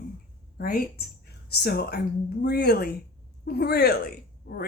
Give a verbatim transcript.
right? So I really, really